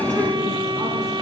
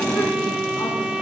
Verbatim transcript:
(no speech)